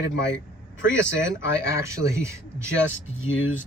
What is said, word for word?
my Prius in, I actually just used